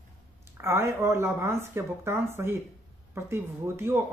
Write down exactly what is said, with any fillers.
आय और लाभांश के भुगतान सहित प्रतिभूतियों